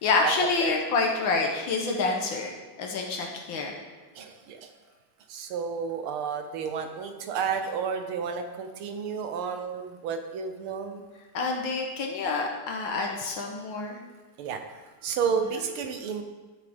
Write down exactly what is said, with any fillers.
Yeah, actually, you're quite right. He's a dancer, as I check here. Yeah. So, uh, do you want me to add or do you want to continue on what you've known? Uh, do you, can you uh, uh, add some more? Yeah. So basically, in